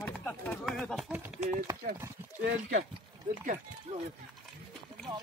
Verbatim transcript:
Elke, elke, elke.